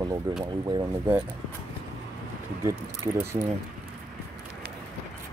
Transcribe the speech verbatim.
A little bit while we wait on the vet to get get us in.